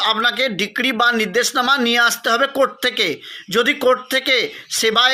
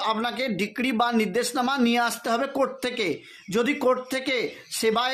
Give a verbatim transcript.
আপনাকে ডিক্রি বা নির্দেশনামা নিয়ে আসতে হবে কোর্ট থেকে। যদি কোর্ট থেকে সেবায়